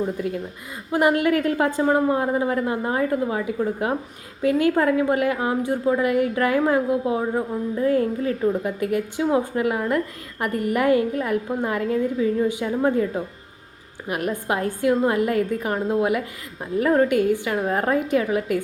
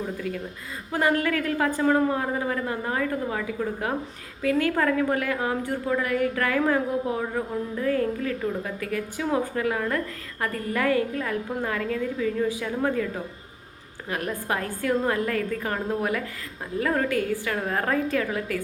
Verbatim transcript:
കൊടുത്തിരിക്കുന്നത്. അപ്പോൾ നല്ല രീതിയിൽ പച്ചമണം മാറുന്നത് വരെ നന്നായിട്ടൊന്ന് വാട്ടി കൊടുക്കാം. പിന്നെ ഈ പറഞ്ഞ പോലെ ആംചൂർ പൗഡർ അല്ലെങ്കിൽ ഡ്രൈ മാംഗോ പൗഡർ ഉണ്ട് എങ്കിൽ ഇട്ട് കൊടുക്കുക. തികച്ചും ഓപ്ഷണലാണ്. അതില്ല എങ്കിൽ അല്പം നാരങ്ങാനീര് പിഴിഞ്ഞു ഒഴിച്ചാലും മതി കേട്ടോ. നല്ല സ്പൈസി ഒന്നും അല്ല ഇത് കാണുന്ന പോലെ, നല്ല ഒരു ടേസ്റ്റാണ്, വെറൈറ്റി ആയിട്ടുള്ള ടേസ്റ്റ്.